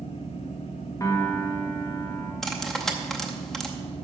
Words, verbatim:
(no speech)